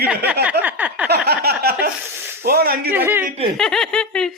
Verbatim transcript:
போன அங்கே